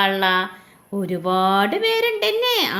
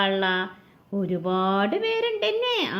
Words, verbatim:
ഒരുപാട് പേരുണ്ടെന്നേ.